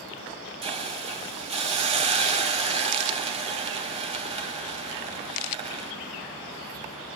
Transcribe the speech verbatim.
(no speech)